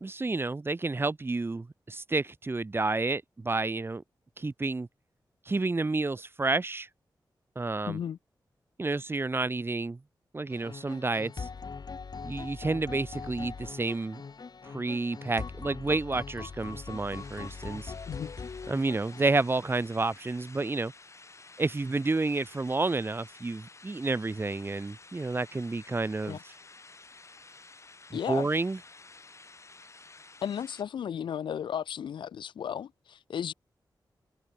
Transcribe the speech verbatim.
So, you know, they can help you stick to a diet by, you know, keeping keeping the meals fresh. Um, Mhm. you know, so you're not eating like, you know, some diets, you you tend to basically eat the same pre-pack like Weight Watchers comes to mind, for instance. Mhm. Um, you know, they have all kinds of options, but, you know, if you've been doing it for long enough, you've eaten everything and, you know, that can be kind Yeah. of Yeah. boring. And that's definitely, you know, another option you have as well, is